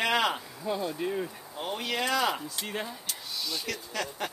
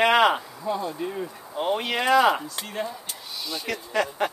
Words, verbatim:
Yeah. Oh, dude. Oh, yeah. You see that? Look at that.